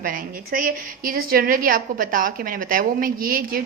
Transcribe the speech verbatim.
बनाएंगे। सही है, ये जस्ट जनरली आपको बता के मैंने बताया। वो मैं ये जो